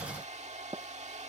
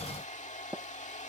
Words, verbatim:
(no speech)